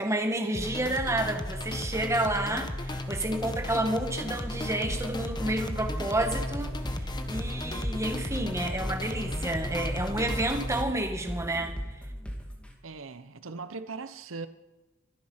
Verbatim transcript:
É uma energia danada. Você chega lá, você encontra aquela multidão de gente, todo mundo com o mesmo propósito. E, enfim, é, é uma delícia. É, é um eventão mesmo, né? É, é toda uma preparação.